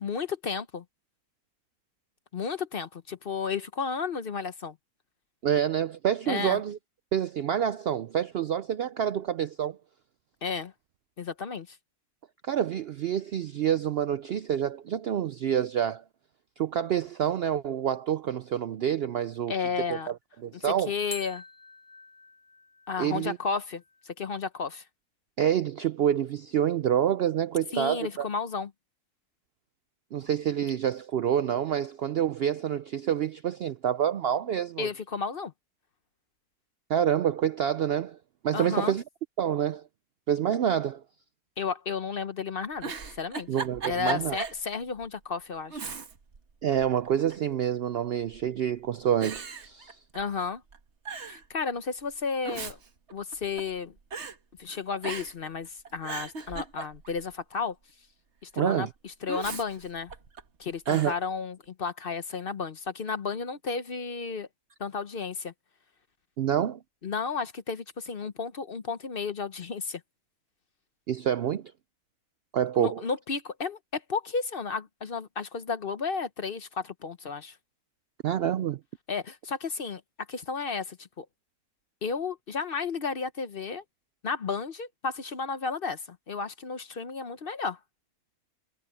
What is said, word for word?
Muito tempo. Muito tempo. Tipo, ele ficou anos em Malhação. É, né? Fecha os É, olhos, fez assim, malhação. Fecha os olhos, você vê a cara do cabeção. é. Exatamente. Cara, eu vi, vi esses dias uma notícia, já, já tem uns dias já, que o Cabeção, né, o ator, que eu não sei o nome dele, mas o que É. interpretava o Não sei o Cabeção, que. Ah, ele, Rondiakoff. Isso aqui é Rondiakoff. é, ele, tipo, ele viciou em drogas, né, Sim, coitado, ele tá? ficou malzão. Não sei se ele já se curou ou não, mas quando eu vi essa notícia, eu vi que, tipo assim, ele tava mal Ele mesmo. ficou malzão. Caramba, coitado, né? Mas também só Aham. fez malhação, né? Fez mais nada. Eu, eu não lembro dele mais nada, sinceramente. Não lembro de Era mais nada. Sé- Sérgio Rondiakoff, eu acho. É, uma coisa assim mesmo, nome cheio de consoante. Aham. Cara, não sei se você você chegou a ver isso, né? Mas a, a, a Beleza Fatal estreou Ah, na, estreou na Band, né? Que eles aham. tentaram emplacar essa aí na Band. Só que na Band não teve tanta audiência. Não? Não, acho que teve, tipo assim, um ponto, um ponto e meio de audiência. Isso é muito? Ou é No, pouco? no pico. É, é pouquíssimo. A- As, no- as coisas da Globo é três, quatro pontos, eu acho. Caramba. É, só que assim, a questão é essa, tipo, eu jamais ligaria a T V na Band pra assistir uma novela dessa. Eu acho que no streaming é muito melhor.